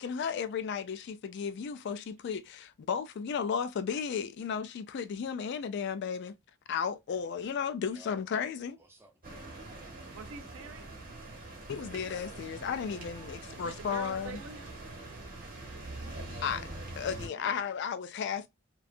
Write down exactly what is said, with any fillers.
her every night that she forgive you for she put both of you know, Lord forbid, you know, she put him and the damn baby out or, you know, do something crazy. Or something. Was he serious? He was dead ass serious. I didn't even ex- respond. I again I I was half